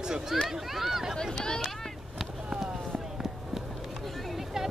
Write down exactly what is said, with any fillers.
So too.